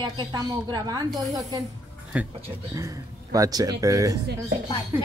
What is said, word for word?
Ya que estamos grabando, dijo que... Pachete. Pachete.